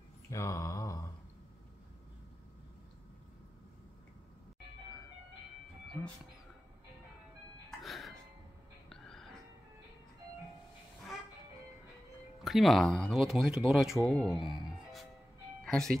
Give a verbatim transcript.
Ja. 크림아, 너가 동생 좀 놀아줘. 할 수 있지?